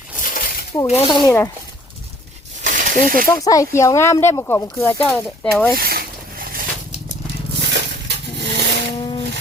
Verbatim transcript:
ปลูกยังตรงนี้นะนี่สุดต้องใส่เขียวงามได้มะกอกมะเขือเจ้าแต่เว้ย